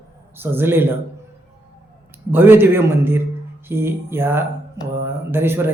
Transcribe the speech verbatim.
सजलेलं भव्यदिव्य मंदिर ही या धनेश्वर